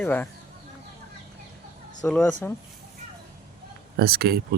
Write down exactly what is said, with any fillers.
চলো আসুন আজকে